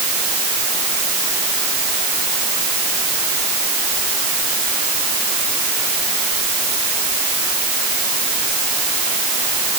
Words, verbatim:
(no speech)